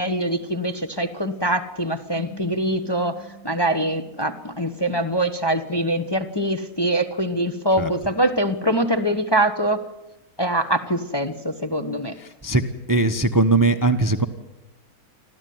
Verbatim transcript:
meglio di chi invece ha i contatti ma si è impigrito, magari ah, insieme a voi c'ha altri venti artisti e quindi il focus, a Certo. volte un promoter dedicato eh, ha, ha più senso secondo me. Se- e secondo me, anche secondo